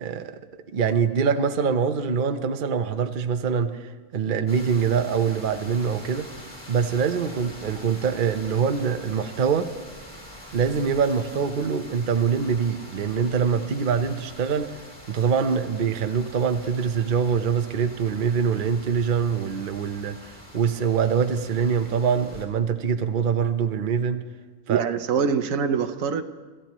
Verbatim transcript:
آه، يعني يدي لك مثلا عذر اللي هو انت مثلا لو ما حضرتش مثلا ال- الميتنج ده او اللي بعد منه او كده. بس لازم يكون الكونت اللي هو المحتوى، لازم يبقى المحتوى كله انت ملم بيه، لان انت لما بتيجي بعدين تشتغل انت طبعا بيخلوك طبعا تدرس الجافا والجافا سكريبت والميفن والانتليجن وال وال والس- وادوات السيلينيوم طبعا لما انت بتيجي تربطها برضو بالميفن. ف يعني ثواني، مش انا اللي بختار